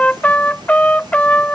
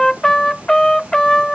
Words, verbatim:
(no speech)